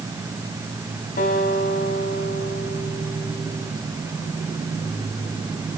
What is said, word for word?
(no speech)